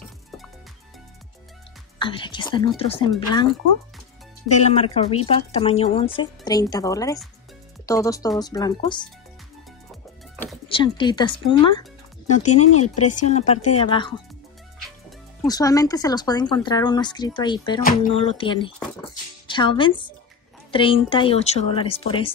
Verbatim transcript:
A ver, aquí están otros en blanco de la marca Reebok, tamaño once, treinta dólares. Todos, todos blancos. Chanclitas Puma. No tiene ni el precio en la parte de abajo. Usualmente se los puede encontrar uno escrito ahí, pero no lo tiene. Calvins, treinta y ocho dólares por ese.